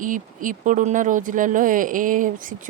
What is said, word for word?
ఈ ఇప్పుడున్న రోజులలో ఏ సిచ్యు